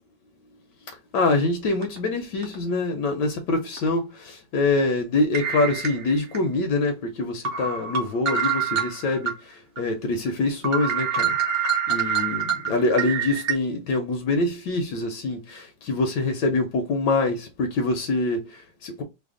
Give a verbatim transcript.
Ah, a gente tem muitos benefícios, né, na- nessa profissão. É, de- é claro, assim, desde comida, né? Porque você tá no voo ali, você recebe é, três refeições, né, cara? E ale- além disso, tem, tem alguns benefícios, assim, que você recebe um pouco mais, porque você.